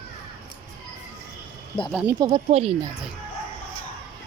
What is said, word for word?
বাবা আমি প্রভাব পড়ি না যাই